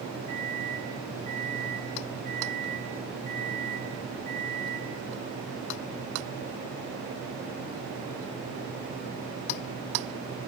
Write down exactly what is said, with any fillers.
(no speech)